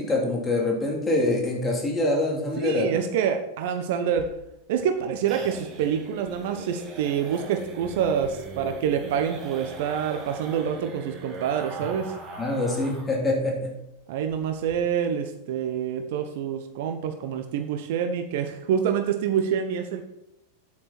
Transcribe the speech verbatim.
Como que de repente encasilla a Adam Sandler. Sí, es que Adam Sandler, es que pareciera que sus películas nada más este, busca excusas para que le paguen por estar pasando el rato con sus compadres, ¿sabes? Nada, sí. Ahí nomás él, este, todos sus compas como el Steve Buscemi, que justamente Steve Buscemi es el